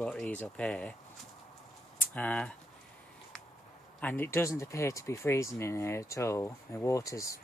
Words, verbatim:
got these up here, uh, and it doesn't appear to be freezing in here at all. The water's